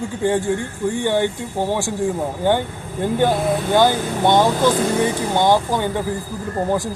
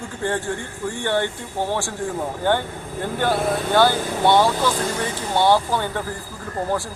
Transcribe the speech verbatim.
Facebook page വഴി free ആയിട്ട് promotion ചെയ്യുന്നതാണ്. ഞാൻ എൻ്റെ ഞാൻ മാർക്കോ സിനിമയ്ക്ക് മാത്രം എൻ്റെ ഫേസ്ബുക്കിൽ പ്രൊമോഷൻ